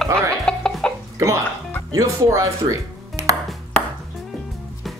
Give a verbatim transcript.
All right, come on. You have four, I have three.